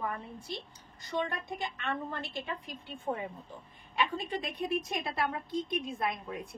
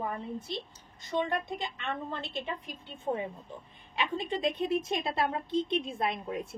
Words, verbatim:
One ইঞ্চি, shoulder থেকে আনুমানিক এটা ফিফটি ফোর এর মতো। এখন একটু দেখিয়ে দিচ্ছি এটাতে আমরা কি কি ডিজাইন করেছি।